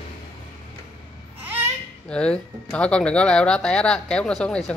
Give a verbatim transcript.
Ừ, thôi con đừng có leo đó té đó, kéo nó xuống đi Xuân.